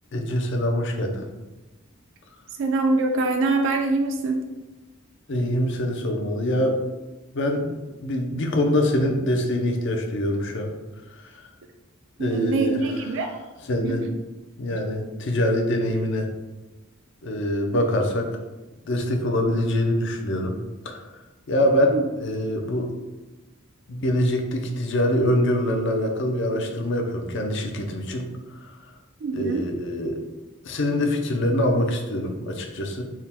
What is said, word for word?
Ece selam, hoş geldin. Selam Gökay, ne haber? İyi misin? İyiyim, seni sormalı. Ya ben bir, bir konuda senin desteğine ihtiyaç duyuyorum şu an. Ne, Ee, ne gibi? Senin yani ticari deneyimine e, bakarsak destek olabileceğini düşünüyorum. Ya ben e, bu gelecekteki ticari öngörülerle alakalı bir araştırma yapıyorum kendi şirketim için. Hı Ee, hı. Senin de fikirlerini almak istiyorum açıkçası.